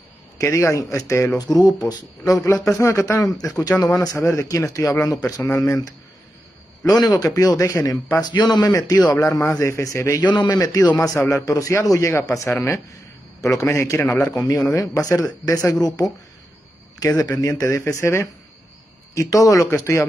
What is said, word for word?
que digan este, los grupos. Los, las personas que están escuchando van a saber de quién estoy hablando personalmente. Lo único que pido, dejen en paz. Yo no me he metido a hablar más de F C B, yo no me he metido más a hablar, pero si algo llega a pasarme, pero lo que me dicen que quieren hablar conmigo, ¿no? Va a ser de ese grupo que es dependiente de F C B. Y todo lo que estoy hablando